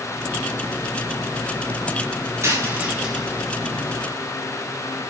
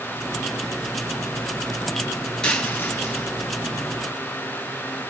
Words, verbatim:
(no speech)